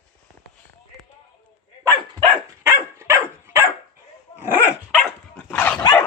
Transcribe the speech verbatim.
(no speech)